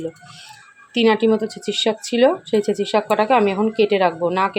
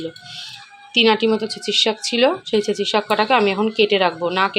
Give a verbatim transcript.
তিন আটি মতো ছেঁচির শাক ছিল, সেই ছেঁচির শাক কটাকে আমি এখন কেটে রাখবো। না